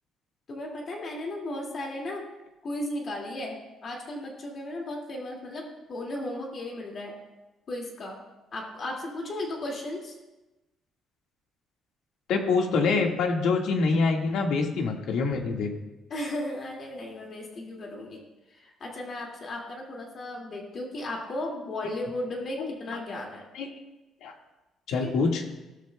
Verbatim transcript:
तुम्हें पता है मैंने ना बहुत सारे ना क्विज निकाली है। आजकल बच्चों के में ना बहुत फेमस, मतलब उन्हें होमवर्क यही मिल रहा है क्विज का। आप आपसे पूछो एक दो क्वेश्चंस। अरे पूछ तो ले, पर जो चीज नहीं आएगी ना बेइज्जती मत करियो मेरी, देख। अरे नहीं, मैं बेइज्जती क्यों करूंगी। अच्छा, मैं आपसे आपका ना थोड़ा सा देखती हूँ कि आपको बॉलीवुड में कितना ज्ञान है। चल पूछ।